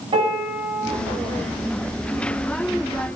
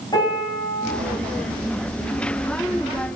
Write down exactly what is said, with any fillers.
(no speech)